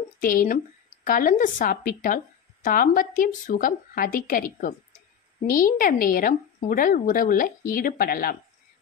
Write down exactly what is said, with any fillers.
தேனும் கலந்து சாப்பிட்டால் தாம்பத்தியம் சுகம் அதிகரிக்கும். நீண்ட நேரம் உடல் உறவுல ஈடுபடலாம்.